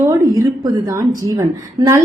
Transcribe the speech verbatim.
இருப்பதுதான் ஜீவன்.